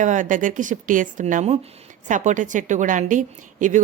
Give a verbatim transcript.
దగ్గరికి షిఫ్ట్ చేస్తున్నాము. సపోటా చెట్టు కూడా అండి, ఇవి